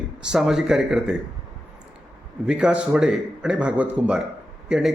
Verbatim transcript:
सामाजिक कार्यकर्ते विकास वडे आणि भागवत कुंभार यांनी